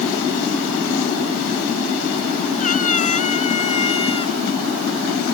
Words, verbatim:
(no speech)